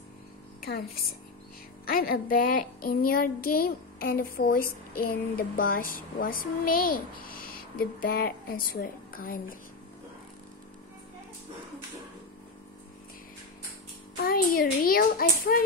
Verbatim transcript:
Confess. I'm a bear in your game, and the voice in the bush was me. The bear answered kindly. Are you real? I